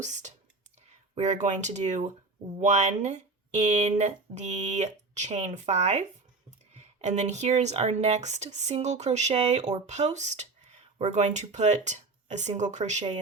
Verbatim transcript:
We are going to do one in the chain five, and then here's our next single crochet or post. We're going to put a single crochet in